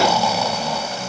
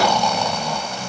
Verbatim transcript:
(no speech)